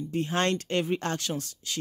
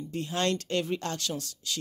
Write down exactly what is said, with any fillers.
behind every action she